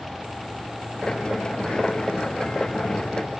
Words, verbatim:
(no speech)